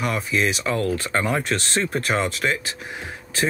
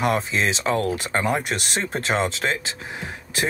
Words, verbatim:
half years old, and I've just supercharged it to